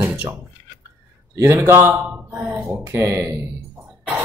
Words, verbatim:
되겠죠? 이해됩니까? 네. 오케이.